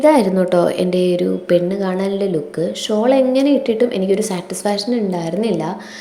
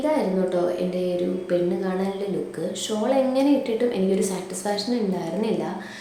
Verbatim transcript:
ഇതായിരുന്നു കേട്ടോ എൻ്റെ ഒരു പെണ്ണ് കാണാനുള്ള ലുക്ക്. ഷോൾ എങ്ങനെ ഇട്ടിട്ടും എനിക്കൊരു സാറ്റിസ്ഫാക്ഷൻ ഉണ്ടായിരുന്നില്ല.